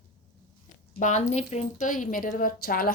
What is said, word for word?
బాగుంది ప్రింట్తో ఈ mirror work చాలా